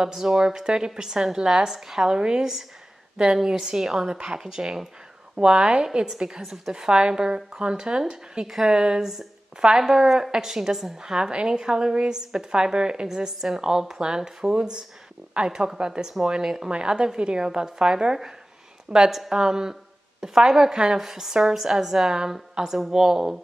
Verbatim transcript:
absorb thirty percent less calories than you see on the packaging. Why? It's because of the fiber content, because fiber actually doesn't have any calories, but fiber exists in all plant foods. I talk about this more in my other video about fiber, but um, fiber kind of serves as a, as a wall